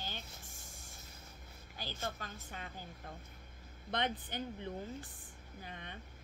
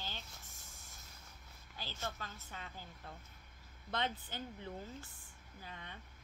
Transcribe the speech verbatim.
Next, ay ito pang sa akin to. Buds and Blooms na